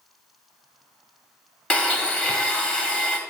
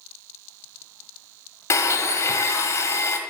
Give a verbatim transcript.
(no speech)